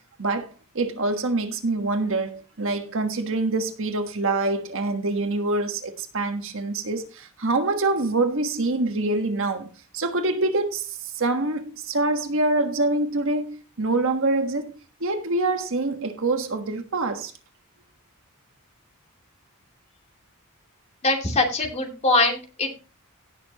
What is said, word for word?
But it also makes me wonder, like considering the speed of light and the universe expansions, is how much of what we see in really now. So could it be that some stars we are observing today no longer exist, yet we are seeing echoes of their past? That's such a good point. It